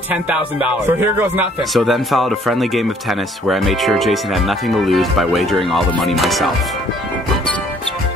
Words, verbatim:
ten thousand dollars. So here goes nothing. So then followed a friendly game of tennis where I made sure Jason had nothing to lose by wagering all the money myself.